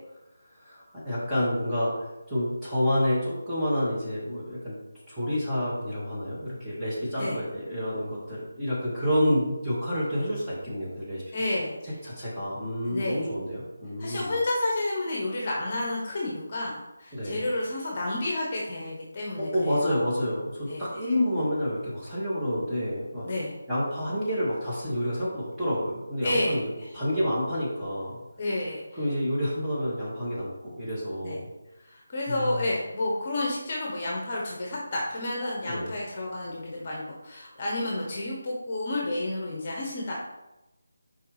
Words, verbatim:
아 약간 뭔가 좀 저만의 조그마한 이제 뭐 약간 조 조리사분이라고 하나요? 이렇게 레시피 짜주고 네. 이제 이런 것들 이 약간 그런 역할을 또 해 줄 수가 있겠네요, 그 레시피 예. 책 자체가. 음 너무 네. 좋은데요? 사실 음. 혼자 사시는 분들이 요리를 안 하는 큰 이유가 네. 재료를 사서 낭비하게 되기 어 때문에 어 맞아요, 그래요. 맞아요. 저 딱 네. 일 인분만 맨날 이렇게 막 사려고 그러는데 막 네. 양파 한 개를 막 다 쓴 요리가 생각보다 없더라고요. 근데 양파는 예. 이제 반 개만 안 파니까 예예. 그럼 이제 요리 한 번 하면 양파 한 개 남고 이래서 네. 그래서 음. 예 뭐 그런 식재료 뭐 양파를 두 개 샀다 그러면은 양파에 네. 들어가는 요리들 많이 뭐 아니면 뭐 제육볶음을 메인으로 인제 하신다.